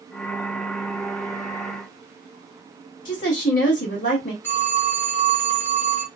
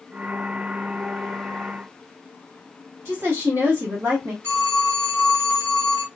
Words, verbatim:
She says she knows you would like me.